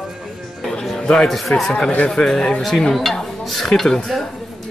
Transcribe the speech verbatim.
Dwight is fit, dan kan ik even, even zien hoe schitterend